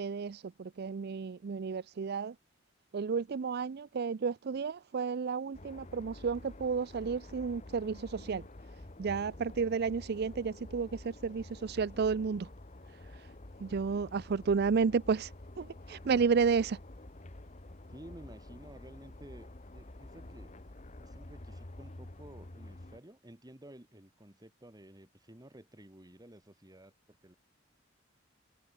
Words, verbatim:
de eso, porque en mi, mi universidad, el último año que yo estudié fue la última promoción que pudo salir sin servicio social. Ya a partir del año siguiente ya sí tuvo que ser servicio social todo el mundo. Yo afortunadamente pues me libré de esa. Sí, me imagino, realmente eh, pienso que es un requisito un poco innecesario. Entiendo el, el concepto de, de, pues sí, no retribuir a la sociedad, porque